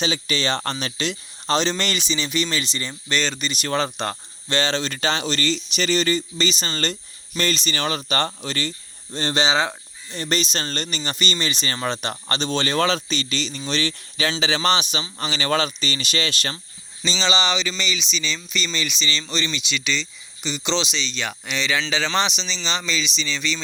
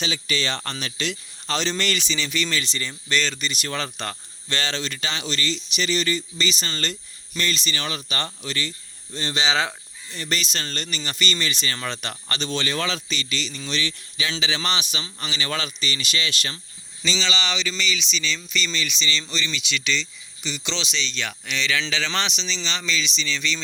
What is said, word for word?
Select ചെയ്യുക. എന്നിട്ട് ആ ഒരു മെയിൽസിനെയും ഫീമെയിൽസിനെയും വേർതിരിച്ച് വളർത്തുക. വേറെ ഒരു ടാ ഒരു ചെറിയൊരു ബേസണിൽ മെയിൽസിനെ വളർത്തുക, ഒരു വേറെ ബേസണിൽ നിങ്ങൾ ഫീമെയിൽസിനെ വളർത്തുക. അതുപോലെ വളർത്തിയിട്ട് നിങ്ങൾ ഒരു രണ്ടര മാസം അങ്ങനെ വളർത്തിയതിന് ശേഷം നിങ്ങൾ ആ ഒരു മെയിൽസിനെയും ഫീമെയിൽസിനെയും ഒരുമിച്ചിട്ട് ക്രോസ് ചെയ്യുക. രണ്ടര മാസം നിങ്ങൾ മെയിൽസിനെയും ഫീമെയിൽ